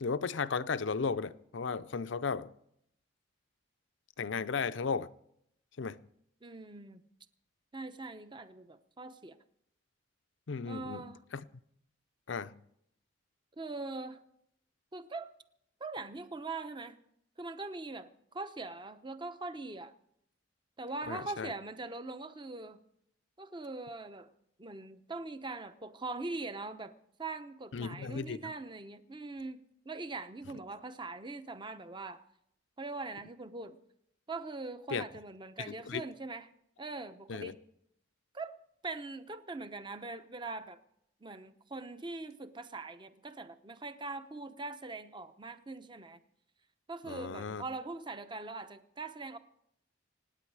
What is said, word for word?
หรือว่าประชากรก็อาจจะล้นโลกก็ได้เพราะว่าคนเขาก็แบบแต่งงานก็ได้ทั้งโลกอ่ะใช่ไหมอืมใช่ใช่นี่ก็อาจจะเป็นแบบข้อเสียอืมเออืมอืมอ อ่ะอ่าคือคือก็ก็อย่างที่คุณว่าใช่ไหมคือมันก็มีแบบข้อเสียแล้วก็ข้อดีอ่ะแต่ว่าอ่าถ้าข้อใช่เสียมันจะลดลงก็คือก็คือแบบเหมือนต้องมีการแบบปกครองที่ดีอะเนาะแบบสร้างกฎหมีผู้นำมายนู่นที่ดีเนาะนี่นั่นอะไรเงี้ยอืมแล้วอีกอย่างที่คุณบอกว่าภาษาที่สามารถแบบว่าเขาเรียกว่าอะไรนะที่คุณพูดก็คือคเปลี่ยนนอาจจะเหมือนเหมือนเปกันเยอะขึ้ลี่ยนบุคลิกนใช่ไหมเออบุคลิก เออก็เป็นก็เป็นเหมือนกันนะเวเวลาแบบเหมือนคนที่ฝึกภาษาเนี่ยก็จะแบบไม่ค่อยกล้าพูดกล้าแสดงออกมากขึ้นใช่ไหมก็คือ่อแบบพอเราาพูดภาษาเดียวกันเราอาจจะกล้าแสดงออก